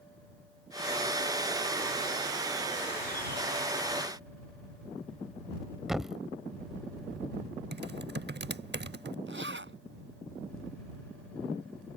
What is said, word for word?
(no speech)